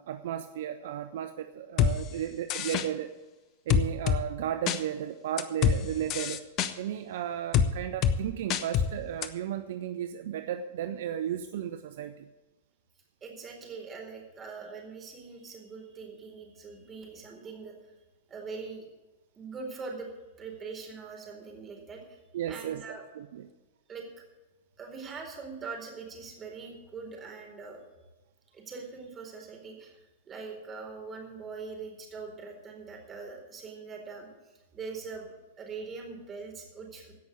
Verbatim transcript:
atmosphere, uh, atmosphere uh, re- related, any uh, garden related, park rela- related, any uh, kind of thinking. First, uh, human thinking is better than uh, useful in the society. Exactly, uh, like uh, when we see it's a good thinking, it should be something uh, very good for the preparation or something like that. Yes, And yes, uh, absolutely. like uh, we have some thoughts which is very good and uh, it's helping for society. Like uh, one boy reached out Ratan that uh, saying that uh, there's a radium bells which